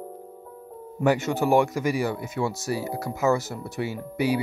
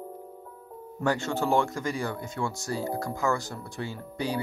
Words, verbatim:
Make sure to like the video if you want to see a comparison between B B